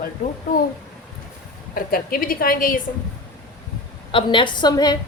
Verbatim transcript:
Equal to to और करके भी दिखाएंगे ये सम। अब नेक्स्ट सम है